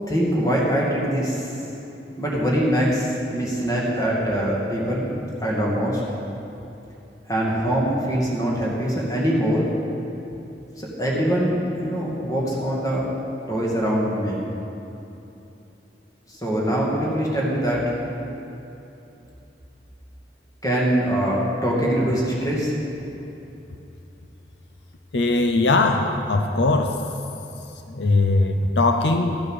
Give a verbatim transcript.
Think why I did this, but worry makes me snap at uh, people I love most, and home feels not happy so anymore. So everyone, you know, walks on the toys around me. So now could you please tell me that can uh, talking reduce stress? Eh, yeah, of course. Eh, talking